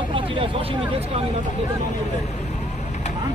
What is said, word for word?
S vašimi dečkami na detenovanje.